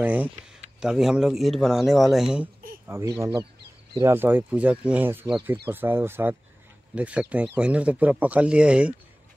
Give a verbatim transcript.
तो अभी हम लोग ईद बनाने वाले हैं। अभी मतलब फिलहाल तो अभी पूजा किए हैं, उसके बाद फिर प्रसाद वरसाद देख सकते हैं। कोहिनूर तो पूरा पकड़ लिया है,